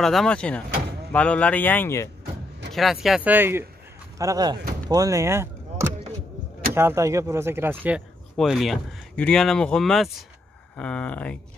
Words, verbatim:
Orada mashina. Balonlari yangi. Kraskasi qanaqa? Qo'yilgan, ha? Kaltaga rosa kraska qo'yilgan. Yurgani muhim emas.